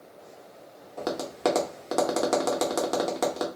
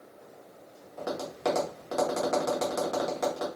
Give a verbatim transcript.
(no speech)